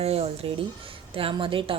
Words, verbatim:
आहे ऑलरेडी. त्यामध्ये टाक